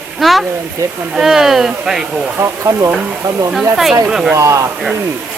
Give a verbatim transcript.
เนาะเช็คมันเป็นไส้ถั่วขนมขนมยัดไส้ถั่ว